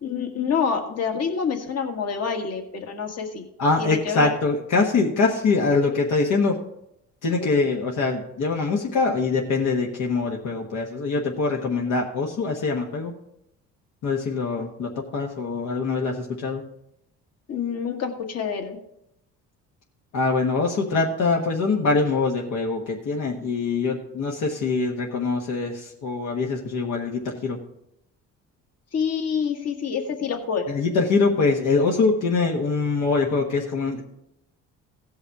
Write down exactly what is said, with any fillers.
N- No, de ritmo me suena como de baile, pero no sé si Ah, tiene que ver. exacto. Casi, casi a lo que está diciendo. Tiene que, o sea, lleva una música y depende de qué modo de juego puedas hacer. Yo te puedo recomendar Osu, así se llama el juego. No sé si lo, lo topas o alguna vez lo has escuchado. Mm, Nunca escuché de él. Ah, bueno, Osu trata, pues son varios modos de juego que tiene. Y yo no sé si reconoces o habías escuchado igual el Guitar Hero. Sí, sí, sí, ese sí lo jugué. El Guitar Hero, pues el Osu tiene un modo de juego que es como un